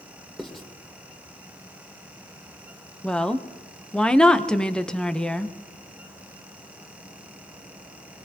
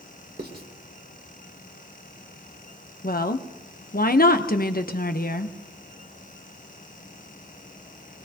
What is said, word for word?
Well, why not? Demanded Thénardier.